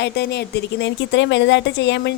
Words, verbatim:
ആയിട്ട് തന്നെ എടുത്തിരിക്കുന്നത്. എനിക്ക് ഇത്രയും വലുതായിട്ട് ചെയ്യാൻ വേണ്ടി